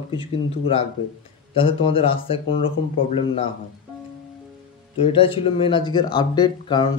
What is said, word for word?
কিছু কিন্তু রাখবে, যাতে তোমাদের রাস্তায় কোনো রকম প্রবলেম না হয়। তো এটাই ছিল মেন আজকের আপডেট। কারণ